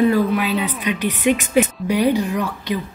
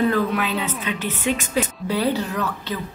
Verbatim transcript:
लोग minus thirty six पे bed rock के ऊपर